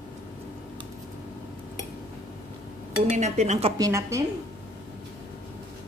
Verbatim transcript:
Kunin natin ang kape natin.